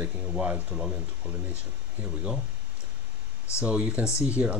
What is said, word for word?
taking a while to log into Pollination. Here we go. So you can see here